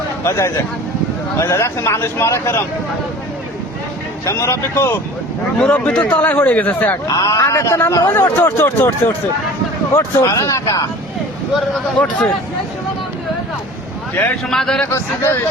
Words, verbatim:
মানুষ মারা কেরম মুরব্বী তো তলায় পড়ে গেছে স্যার আগে তো নাম উঠছে উঠছে উঠছে উঠছে উঠছে উঠছে উঠছে উঠছে যে সময় ধরে করছে